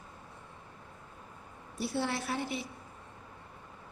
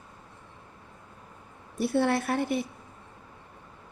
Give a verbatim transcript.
นี่คืออะไรคะเด็กๆ